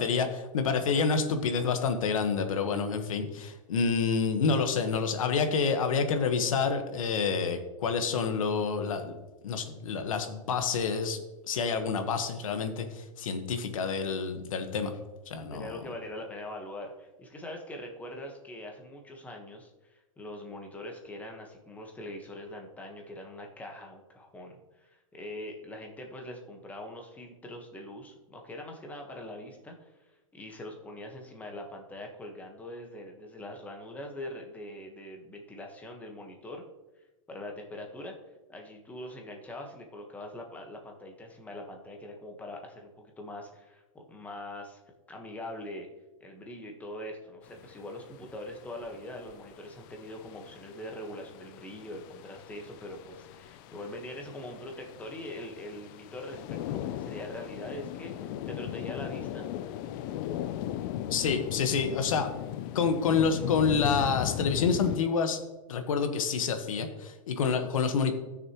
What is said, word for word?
Sería, me parecería una estupidez bastante grande, pero bueno, en fin. Mm, no lo sé, no lo sé. Habría que, habría que revisar eh, cuáles son lo, la, no sé, la, las bases, si hay alguna base realmente científica del, del tema. O sea, no... Sería algo que valiera la pena evaluar. Y es que sabes que recuerdas que hace muchos años los monitores que eran así como los televisores de antaño, que eran una caja, un cajón, eh, la gente pues les compraba unos filtros de luz, aunque era más que nada para la vista, y se los ponías encima de la pantalla colgando desde, desde las ranuras de, re- de, de ventilación del monitor para la temperatura. Allí tú los enganchabas y le colocabas la, pa- la pantallita encima de la pantalla, que era como para hacer un poquito más, o- más amigable el brillo y todo esto. No sé, pues igual los computadores toda la vida, los monitores han tenido como opciones de regulación del brillo, de contraste y eso, pero pues igual vendrían eso como un protector, y el, el mito al respecto sería realidad, es que te protegía la vista. Sí, sí, sí. O sea, con, con los, con las televisiones antiguas recuerdo que sí se hacía. Y con, la- con los monitores